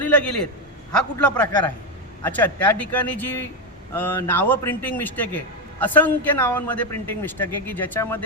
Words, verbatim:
गेलेत हा कुठला प्रकार आहे? अच्छा, त्या ठिकाणी जी नावं प्रिंटिंग मिस्टेक आहे, असंख्य नावांमध्ये प्रिंटिंग मिस्टेक आहे की ज्याच्यामध्ये